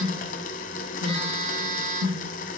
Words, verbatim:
(no speech)